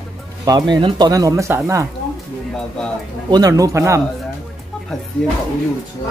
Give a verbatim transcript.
bà mẹ nó to nên nó mới sẵn à owner nu phản nam